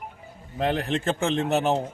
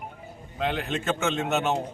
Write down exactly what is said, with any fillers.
ಮೇಲೆ ಹೆಲಿಕಾಪ್ಟರ್ಲಿಂದ ನಾವು